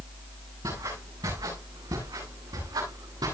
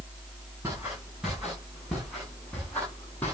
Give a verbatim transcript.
(no speech)